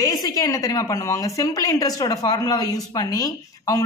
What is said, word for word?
பேசிக்காக என்ன தெரியுமா பண்ணுவாங்க, சிம்பிள் இன்ட்ரெஸ்டோட ஃபார்முலாவை யூஸ் பண்ணி அவங்க